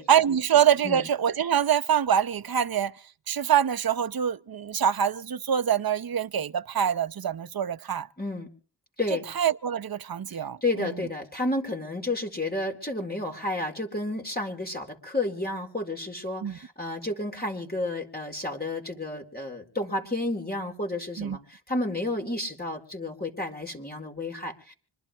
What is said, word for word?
哎，你说的这个嗯。是我经常在饭馆里看见吃饭的时候就嗯，小孩子就坐在那儿，一人给一个 pad，就在那儿坐着看。嗯，这对。太多了这个场景，对的对嗯。的，他们可能就是觉得这个没有害啊，就跟上一个小的课一样，或者是说，嗯。呃，就跟看一个，呃，小的这个，呃，动画片一样，或者是什嗯。么，他们没有意识到这个会带来什么样的危害。